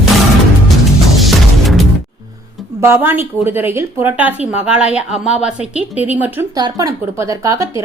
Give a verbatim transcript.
பவானி கூடுதுறையில் புரட்டாசி மகாலய அமாவாசைக்கு திரி மற்றும் தர்ப்பணம் கொடுப்பதற்காக